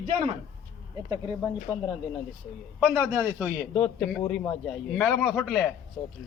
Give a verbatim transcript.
ਜਨਮ ਇਹ ਤਕਰੀਬਨ ਜੀ पंद्रह ਦਿਨਾਂ ਦੀ ਸੂਈ ਹੈ। पंद्रह ਦਿਨਾਂ ਦੀ ਸੂਈ ਹੈ। ਦੁੱਧ ਤੇ ਪੂਰੀ ਮੱਝ ਆਈ ਹੈ। ਮੈਲ ਮੋਲਾ ਸੁੱਟ ਲਿਆ ਸੁੱਟ ਲਿਆ